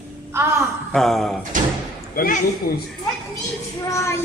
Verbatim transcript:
Ah. Ah. Let, let me try.